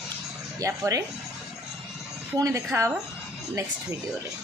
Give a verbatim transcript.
या परे पुणी देखा नेक्स्ट वीडियो रे।